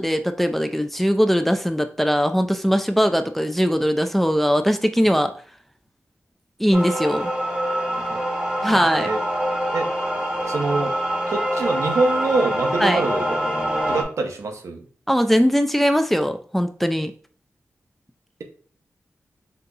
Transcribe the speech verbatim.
で、例えばだけどじゅうごドル出すんだったら、本当スマッシュバーガーとかでじゅうごドル出す方が私的にはいいんですよ。はい。え、その、こっちの日本のマクドはい。ナルドと違ったりします？あ、もう全然違いますよ。本当に。